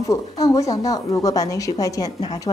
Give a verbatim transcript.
富，让我想到如果把那十块钱拿出来